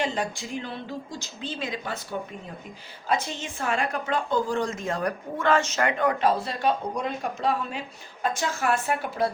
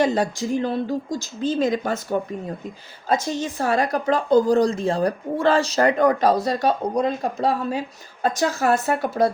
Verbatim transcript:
Luxury loan दूँ, कुछ भी मेरे पास कॉपी नहीं होती। अच्छा, ये सारा कपड़ा ओवरऑल दिया हुआ है, पूरा शर्ट और ट्राउज़र का ओवरऑल कपड़ा हमें अच्छा खासा कपड़ा